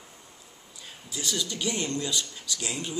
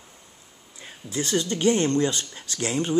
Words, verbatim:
This is the game we are games we